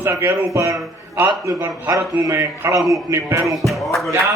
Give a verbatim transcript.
पैरों पर आत्मनिर्भर भारत हूँ मैं, खड़ा हूँ अपने पैरों पर।